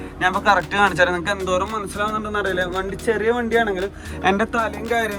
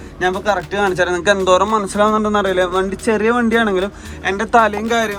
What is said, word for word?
ഞാൻ ഇപ്പോൾ കറക്റ്റ് കാണിച്ചാൽ നിങ്ങൾക്ക് എന്തോരം മനസ്സിലാവുന്നുണ്ടെന്ന് അറിയില്ല. വണ്ടി ചെറിയ വണ്ടിയാണെങ്കിലും എൻ്റെ തലയും കാര്യം